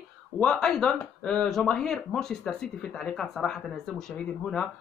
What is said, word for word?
وايضا جماهير مانشستر سيتي في التعليقات صراحه اعزائي المشاهدين هنا